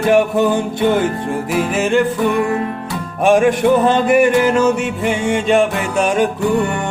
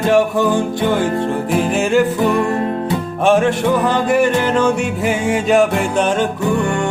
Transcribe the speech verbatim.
যখন চৈত্র দিনের ফুল আর সোহাগের নদী ভেঙে যাবে তার কুল।